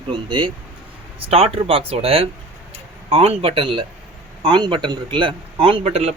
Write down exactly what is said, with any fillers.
வந்து ஸ்டார்டர் பாக்ஸோட ஆன் பட்டனில் ஆன் பட்டன் இருக்குல்ல, ஆன் பட்டனில்